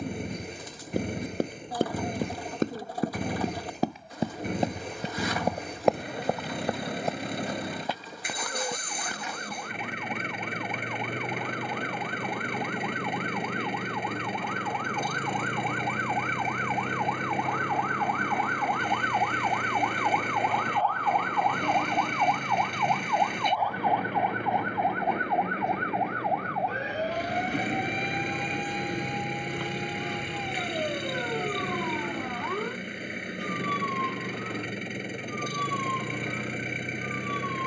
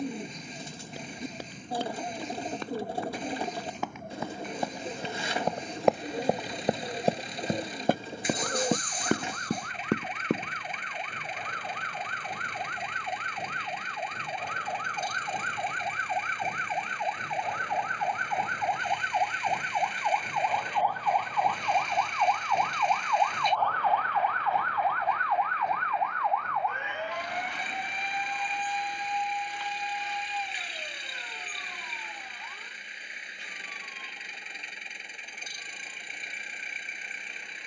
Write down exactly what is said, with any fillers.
(no speech)